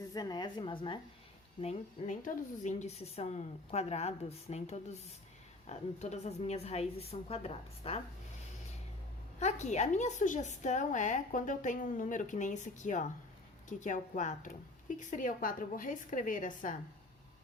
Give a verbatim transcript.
dezenésimas, né? Nem, nem todos os índices são quadrados, nem todos, todas as minhas raízes são quadradas, tá? Aqui, a minha sugestão é, quando eu tenho um número que nem esse aqui, ó, que, que é o quatro. O que, que seria o quatro? Eu vou reescrever essa,